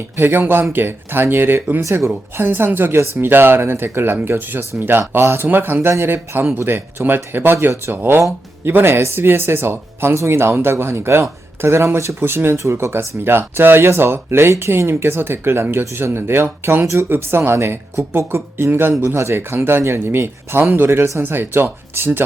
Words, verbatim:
배경과 함께 다니엘의 음색으로 환상적이었습니다 라는 댓글 남겨주셨습니다. 와, 정말 강다니엘의 밤 무대 정말 대박이었죠. 이번에 에스비에스에서 방송이 나온다고 하니까요, 다들 한 번씩 보시면 좋을 것 같습니다. 자, 이어서 레이케이님께서 댓글 남겨주셨는데요. 경주 읍성 안에 국보급 인간 문화재 강다니엘님이 밤 노래를 선사했죠. 진짜